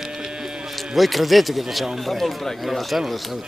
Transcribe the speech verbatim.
Voi credete che facciamo un break? In realtà non lo sapete.